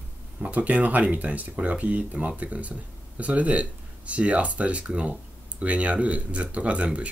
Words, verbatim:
まあ、時計の針みたいにしてこれがピーって回っていくんですよね。でそれで C アスタリスクの上にある Z が全部表